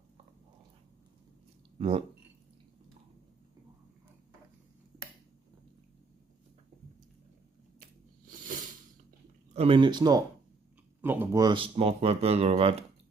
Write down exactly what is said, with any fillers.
もI mean, it's not not the worst microwave burger I've had.